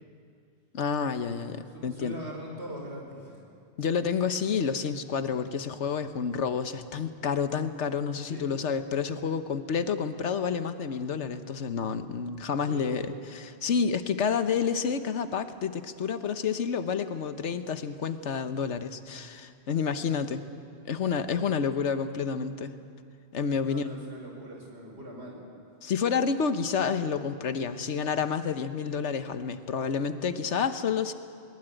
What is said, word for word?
Ah, ya, ya, ya, te Su- Suelo entiendo. agarrar todo gratis. Yo lo tengo así, los Sims cuatro porque ese juego es un robo, o sea, es tan caro, tan caro, no sé si tú lo sabes, pero ese juego completo comprado vale más de mil dólares, entonces no, n- jamás le... Sí, es que cada D L C, cada pack de textura, por así decirlo, vale como treinta cincuenta dólares. Es- Imagínate, es una, es una locura completamente, en mi No, no, es opinión. una locura, es una locura mal. Si fuera rico, quizás lo compraría, si ganara más de diez mil dólares al mes, probablemente quizás solo